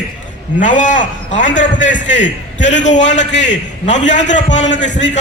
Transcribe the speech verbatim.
నవ ఆంధ్రప్రదేశ్ కి తెలుగు వాళ్ళకి నవ్యాంధ్ర పాలనకి శ్రీకారం